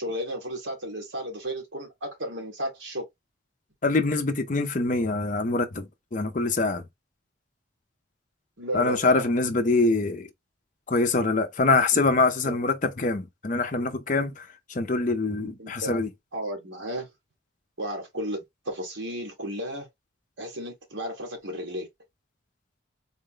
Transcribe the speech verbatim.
شغلانه المفروض الساعه الساعه الاضافيه دي تكون اكتر من ساعه الشغل. قال لي بنسبة اتنين في المية على المرتب يعني كل ساعة. لا أنا مش لا عارف النسبة دي كويسة ولا لأ، فأنا هحسبها مع أساسا لا المرتب كام، يعني إحنا بناخد كام عشان تقول لي الحسابة انت دي. اقعد معاه واعرف كل التفاصيل كلها، بحيث ان انت تبقى عارف راسك من رجليك.